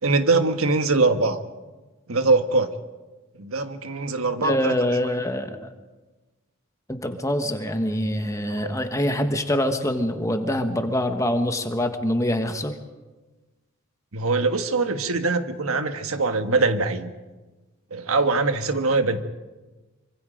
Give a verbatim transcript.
إن الدهب ممكن ينزل لأربعة، ده توقعي. الدهب ممكن ينزل لأربعة وتلاتة وشوية. آه، انت بتهزر يعني. آه، اي حد اشترى اصلا والذهب باربعة اربعة ونص اربعة تمنمية هيخسر. ما هو اللي بص هو اللي بيشتري دهب بيكون عامل حسابه على المدى البعيد، او عامل حسابه ان هو يبدل.